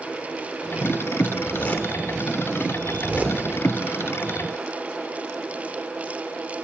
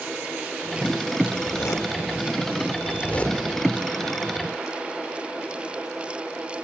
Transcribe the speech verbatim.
(no speech)